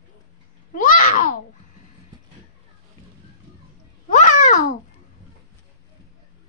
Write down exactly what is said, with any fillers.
Wow! Wow!